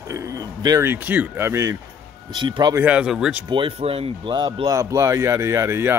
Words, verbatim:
very cute. I mean, she probably has a rich boyfriend, blah, blah, blah, yada, yada, yada.